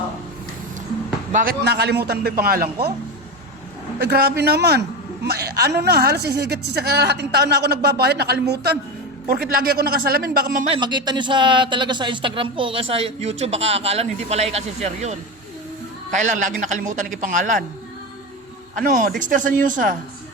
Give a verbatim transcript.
Bakit nakalimutan ba yung pangalan ko? Eh grabe naman. Ma ano na, halos isigit sa kalahating taon na ako nagbabayad, nakalimutan. Porkit lagi ako nakasalamin, baka mamaya makita niyo sa talaga sa Instagram ko o sa YouTube, baka akalan hindi pala kasi share yun. Kaya lang lagi nakalimutan yung pangalan. Ano, Dexter sa news ah.